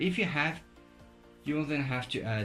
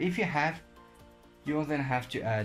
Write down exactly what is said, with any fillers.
If you have, you will then have to add